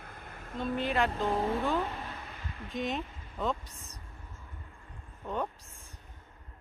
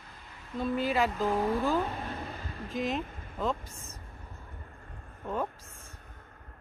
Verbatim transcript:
no miradouro de... Ops. Ops.